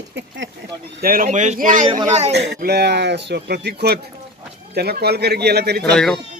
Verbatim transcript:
त्यावेळेला महेश कोळी मला आपल्या प्रतीक खोत त्यांना कॉल करी गेला तरी